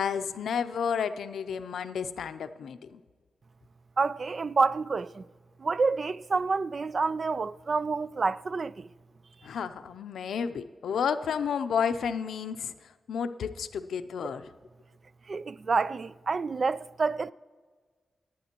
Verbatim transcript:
Has never attended a Monday stand up meeting. Okay, important question. Would you date someone based on their work from home flexibility? Haha, maybe. Work from home boyfriend means more trips together. Exactly, and less stuck in